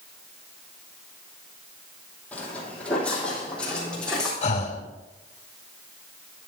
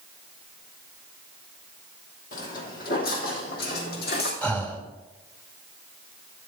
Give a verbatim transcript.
(no speech)